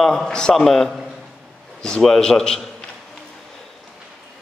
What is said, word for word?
same złe rzeczy.